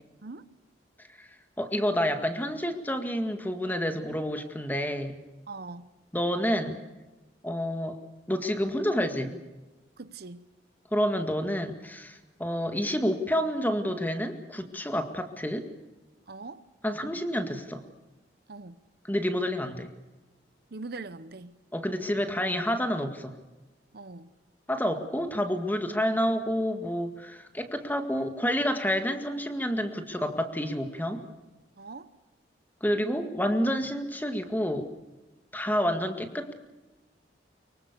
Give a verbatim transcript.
응? 어, 이거 나 약간 현실적인 부분에 대해서 물어보고 싶은데, 어, 너는, 어, 너 지금 혼자 살지? 그치. 그러면 너는, 어, 이십오 평 정도 되는 구축 아파트? 어? 한 삼십 년 됐어. 어. 근데 리모델링 안 돼. 리모델링 안 돼. 어, 근데 집에 다행히 하자는 없어. 어. 하자 없고, 다 뭐 물도 잘 나오고, 뭐 깨끗하고, 관리가 잘 된 삼십 년 된 구축 아파트 이십오 평? 어? 그리고 완전 신축이고, 다 완전 깨끗,